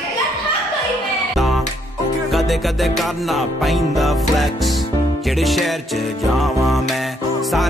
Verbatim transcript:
कदे कदे करना पैंदा फ्लैक्स जेड़े शहर च जावां मैं